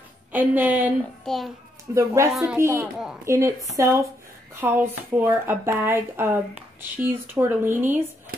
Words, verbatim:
And then the recipe in itself calls for a bag of cheese tortellinis.